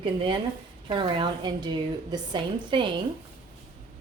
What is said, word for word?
You can then turn around and do the same thing